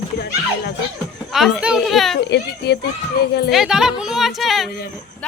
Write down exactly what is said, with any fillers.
বিরাট ভয় লাগে। আস্তে উঠবে, এদিক এদিক খেয়ে গেলে এই দাঁড়া বুনু আছে।